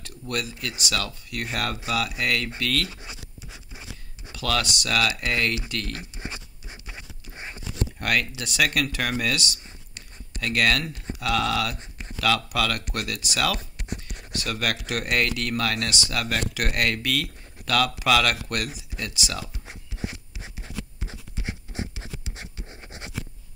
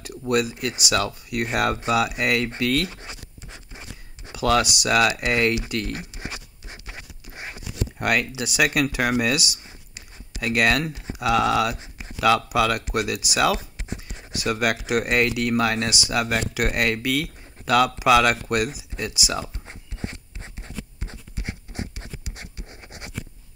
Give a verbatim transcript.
with itself. You have uh, A B plus uh, A D. Right. The second term is again uh, dot product with itself. So vector A D minus uh, vector A B dot product with itself.